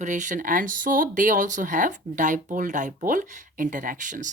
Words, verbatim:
aspiration, and so they also have dipole-dipole interactions.